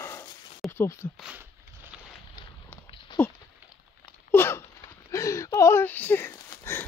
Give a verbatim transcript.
없어 없어. 어. 어. 아씨.